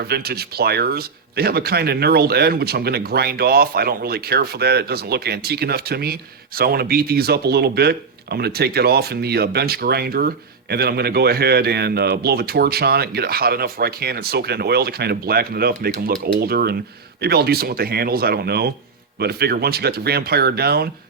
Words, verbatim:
vintage pliers. They have a kind of knurled end, which I'm going to grind off. I don't really care for that. It doesn't look antique enough to me. So I want to beat these up a little bit. I'm going to take that off in the uh, bench grinder, and then I'm going to go ahead and uh, blow the torch on it and get it hot enough where I can and soak it in oil to kind of blacken it up, make them look older. And maybe I'll do something with the handles. I don't know. But I figure once you got the Vampire down,